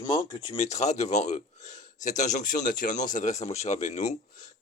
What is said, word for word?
que tu mettras devant eux. Cette injonction naturellement s'adresse à Moshe Rabbeinu,